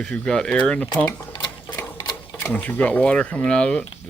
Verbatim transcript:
If you've got air in the pump, once you've got water coming out of it,